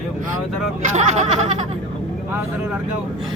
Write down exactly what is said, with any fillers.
Ngaw tarot, ngaw tarot. Ngaw tarot largaw.